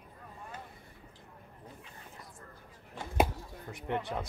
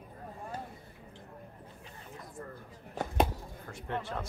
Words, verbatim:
First pitch outside.